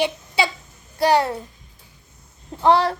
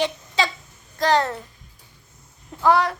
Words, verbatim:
get the girl. All